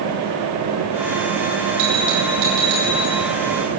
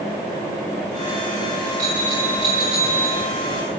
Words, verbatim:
(no speech)